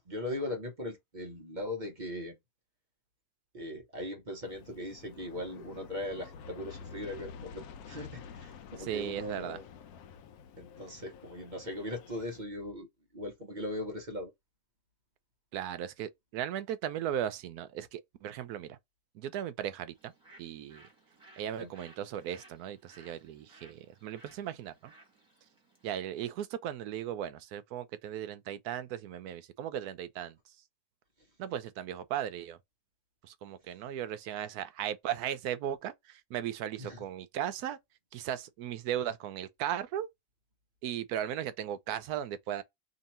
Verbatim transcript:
Yo lo digo también por el, el lado de que eh, hay un pensamiento que dice que igual uno trae a la gente a puro sufrir acá en el papel. Como que Sí, es verdad. uno, entonces, como que no sé qué opinas tú de eso, yo igual como que lo veo por ese lado. Claro, es que realmente también lo veo así, ¿no? Es que, por ejemplo, mira, yo tengo mi pareja ahorita y ella me Ya, comentó sobre esto, ¿no? Y entonces yo le dije, me lo empecé a imaginar, ¿no? Ya, y, y justo cuando le digo, bueno, supongo que tiene treinta y tantos y me, me dice, ¿cómo que treinta y tantos? No puede ser tan viejo padre, y yo. Pues como que no, yo recién a esa, a, pues, a esa época me visualizo con mi casa, quizás mis deudas con el carro, y pero al menos ya tengo casa donde pueda